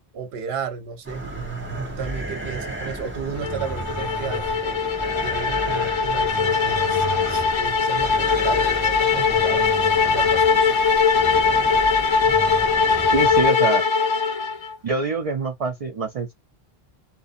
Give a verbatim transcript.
operar, no sé. ¿Tú también qué piensas con eso? ¿O tú no estás de acuerdo? ¿Tú crees que hay ser más respetados, ser más juzgados en cuanto a sus Sí, sí, o sea, yo digo que es más fácil, más sencillo